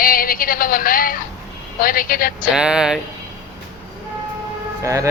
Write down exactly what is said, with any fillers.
এই রেখে দিল বলে ওই রেখে যাচ্ছে।